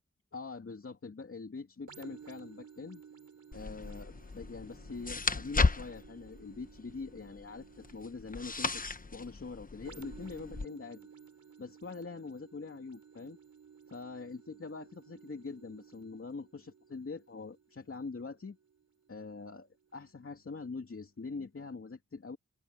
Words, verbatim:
اه بالظبط، البي اتش بي بتعمل فعلا باك اند، آه يعني بس هي قديمه شويه، فاهم؟ البي اتش بي دي يعني عارف كانت موجوده زمان وكانت واخده شهره وكده، هي الاثنين بيعملوا باك اند عادي، بس كل واحده لها مميزات ولها عيوب، فاهم؟ فالفكره بقى في تفاصيل كتير جدا، بس من غير ما نخش في التفاصيل ديت، فهو بشكل عام دلوقتي آه احسن حاجه تستخدمها النود جي اس، لان فيها مميزات كتير قوي.